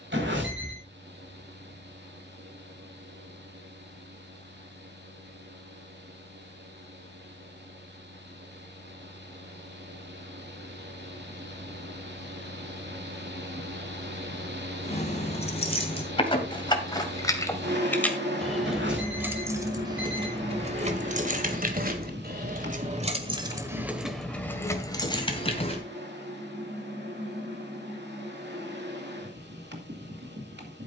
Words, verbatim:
(no speech)